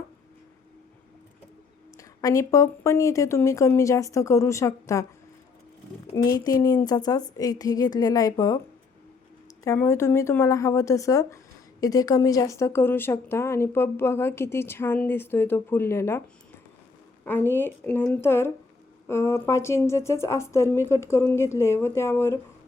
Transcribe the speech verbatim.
आणि पप पण इथे तुम्ही कमी जास्त करू शकता. मी तीन इंचाचाच इथे घेतलेला आहे पप, त्यामुळे तुम्ही तुम्हाला हवं तसं इथे कमी जास्त करू शकता. आणि पप बघा किती छान दिसतोय तो फुललेला. आणि नंतर पाच इंचाचंच अस्तर मी कट करून घेतले व त्यावर